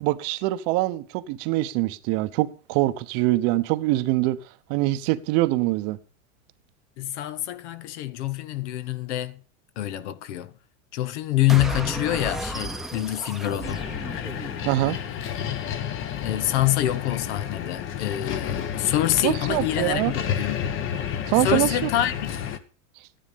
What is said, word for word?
bakışları falan çok içime işlemişti ya. Çok korkutucuydu yani. Çok üzgündü. Hani hissettiriyordu bunu bize. Sansa kanka şey Joffrey'nin düğününde öyle bakıyor. Joffrey'nin düğününde kaçırıyor ya şey Littlefinger onu. Aha. Ee, Sansa yok o sahnede. Ee, Cersei Nasıl ama yok ya? iğrenerek bakıyor. Sansa Cersei nasıl ve yok? Ty